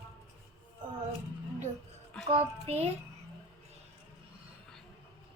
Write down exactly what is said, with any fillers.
copy